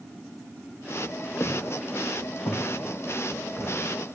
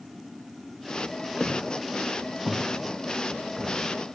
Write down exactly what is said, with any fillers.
(no speech)